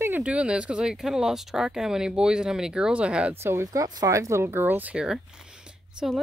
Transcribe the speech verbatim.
thing of doing this because I kind of lost track of how many boys and how many girls I had. So we've got five little girls here. So let's